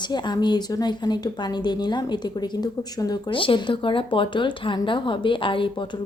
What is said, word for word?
আমি এই জন্য এখানে একটু পানি দিয়ে নিলাম, এতে করে কিন্তু খুব সুন্দর করে সেদ্ধ করা পটল ঠান্ডাও হবে আর এই পটল